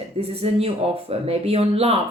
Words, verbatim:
This is a new offer, maybe on love.